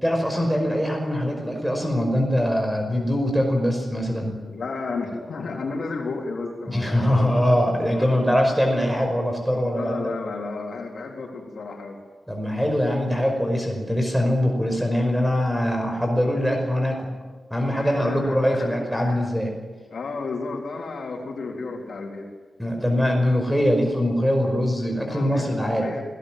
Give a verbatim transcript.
تعرف اصلا تعمل اي حاجه من حاجات الاكل اصلا، ولا انت بتدوق وتاكل بس مثلا؟ لا انا انا نازل بوقي بس ما اه يعني انت ما بتعرفش تعمل اي حاجه، ولا فطار ولا لا لا غدا؟ لا لا لا، انا بحب اكل بصراحه بس. طب ما حلو يا عم، دي حاجه كويسه. انت لسه هنطبخ ولسه هنعمل، انا حضروا لي الاكل وانا اكل. اهم حاجه انا اقول لكم رايي في الاكل عامل ازاي. اه بالظبط، انا فود ريفيور بتاع البيت. طب ما الملوخيه ليك في الملوخيه والرز، الاكل اه المصري بحب العادي.